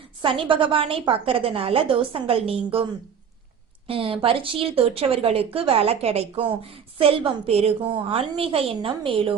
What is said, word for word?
சனி பகவானை பார்க்கறதுனால தோஷங்கள் நீங்கும். பரீட்சையில் தோற்றவர்களுக்கு வேலை கிடைக்கும், செல்வம் பெருகும், ஆன்மீக எண்ணம் மேலும்.